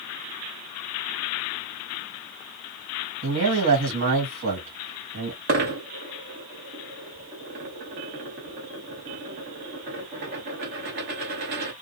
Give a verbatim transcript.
He nearly let his mind float, and